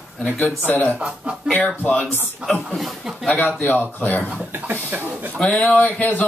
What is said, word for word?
and a good set of earplugs, I got the all clear. Well, you know what, kids?